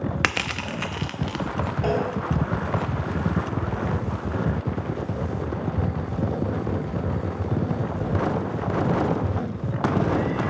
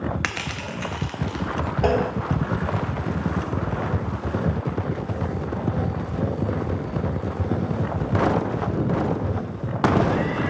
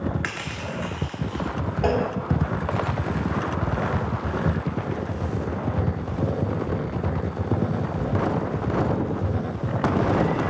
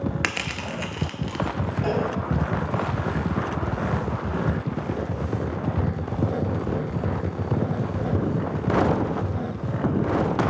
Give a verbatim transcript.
(no speech)